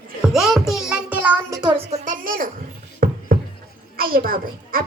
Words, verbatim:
ఇదేంటి ఇల్లంటే ఇలా ఉంది తుడుచుకుంటాను నేను. అయ్యే బాబాయ్